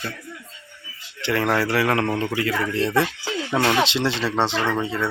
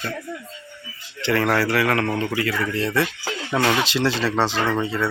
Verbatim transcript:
சரிங்களா. இதுலலாம் நம்ம வந்து குடிக்கிறது கிடையாது. நம்ம வந்து சின்ன சின்ன கிளாஸில் தான் குடிக்கிறது.